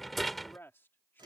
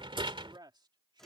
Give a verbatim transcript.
rest.